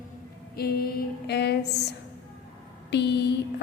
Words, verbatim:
A S T